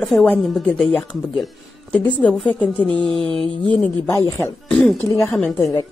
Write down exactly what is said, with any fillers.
dafay wàññi mbëggeel day yàq mbëggeel te gis nga bu fekkente ni yéen a ngi bàyyi xel ci li nga xamante ni rek